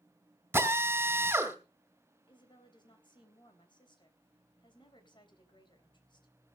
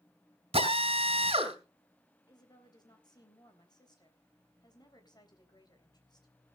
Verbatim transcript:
Isabella does not seem more my sister, has never excited a greater interest.